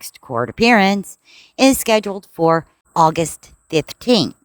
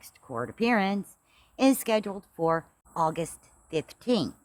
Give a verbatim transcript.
next court appearance is scheduled for August fifteenth.